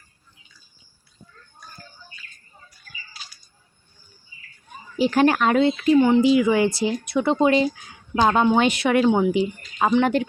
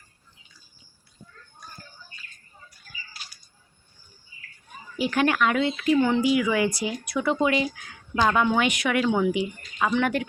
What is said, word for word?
এখানে আরও একটি মন্দির রয়েছে, ছোট করে বাবা মহেশ্বরের মন্দির। আপনাদের